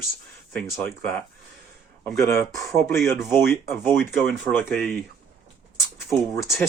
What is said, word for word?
ropes, things like that. I'm gonna probably avoid avoid going for like a full